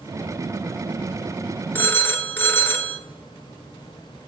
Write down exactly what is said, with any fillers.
(no speech)